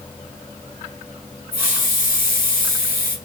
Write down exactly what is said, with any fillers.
(no speech)